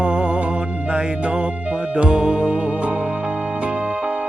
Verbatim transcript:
ในนพดล